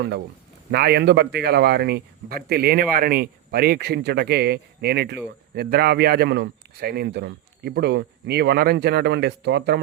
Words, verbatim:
ఉండవు. నా యందు భక్తి గల వారిని భక్తి లేని వారిని పరీక్షించుటకే నేనిట్లు నిద్రావ్యాజమును శయనింతును. ఇప్పుడు నీ వనరించినటువంటి స్తోత్రం